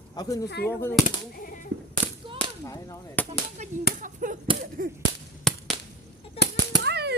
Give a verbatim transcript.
เอาขึ้นสูงเอาขึ้นสูงขายให้น้องหน่อย